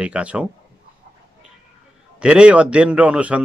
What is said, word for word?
छौं। धेरै अध्ययन र अनुसन्धान